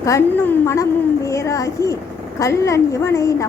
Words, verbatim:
கண்ணும் மனமும் வேறாகி கள்ளன் இவனை